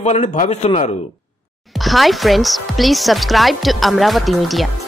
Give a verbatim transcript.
ఇవ్వాలని భావిస్తున్నారు. Hi friends, please subscribe to Amaravati media.